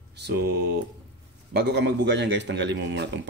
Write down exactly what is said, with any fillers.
So, bago ka magbuga niyan guys, tanggalin mo muna itong